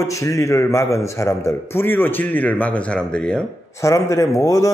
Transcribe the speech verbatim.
진리를 막은 사람들, 불의로 진리를 막은 사람들이에요. 사람들의 모든